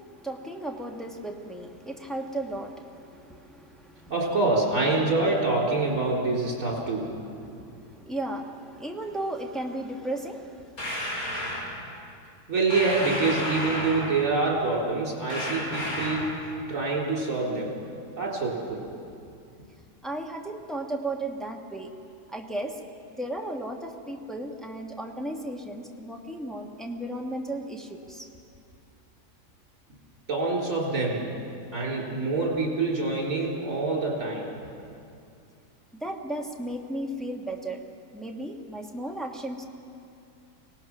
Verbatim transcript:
Talking about this with me, it helped a lot. Of course, I enjoy talking about this stuff too. Yeah, even though it can be depressing. Well, yeah, because even though there are problems, I see people trying to solve them. That's hopeful. I hadn't thought about it that way. I guess there are a lot of people and organizations working on environmental issues. Tons of them, and more people joining all the time. That does make me feel better. Maybe my small actions